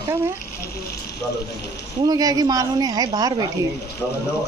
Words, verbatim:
कब है? उन्होंने क्या कि मालूम नहीं है बाहर बैठी है।